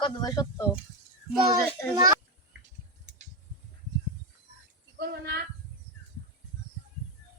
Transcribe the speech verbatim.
কথাটা সত্য কি করবো না